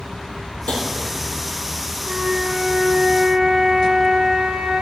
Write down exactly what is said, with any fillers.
(no speech)